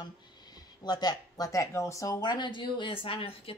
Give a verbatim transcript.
um, let that let that go. So what I'm going to do is I'm going to get